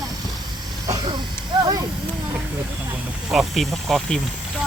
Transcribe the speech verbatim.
เกาะฟิล์มครับเกาะฟิล์ม